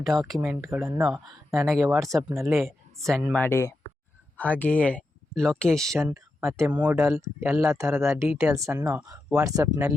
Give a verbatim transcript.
ಡಾಕ್ಯುಮೆಂಟ್ಗಳನ್ನು ನನಗೆ ವಾಟ್ಸಪ್ನಲ್ಲಿ ಸೆಂಡ್ ಮಾಡಿ. ಹಾಗೆಯೇ ಲೊಕೇಶನ್ ಮತ್ತು ಮೋಡಲ್ ಎಲ್ಲ ಥರದ ಡೀಟೇಲ್ಸನ್ನು ವಾಟ್ಸಪ್ನಲ್ಲಿ